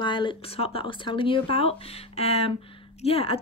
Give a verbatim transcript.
violet top that I was telling you about. Um yeah, I